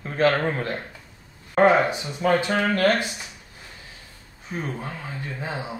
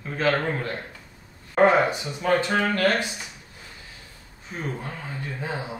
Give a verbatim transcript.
We got a rumor there. Alright, so it's my turn next. Phew, what am I gonna do now?